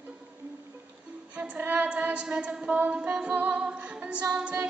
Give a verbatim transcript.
Het raadhuis met een pomp ervoor, een zand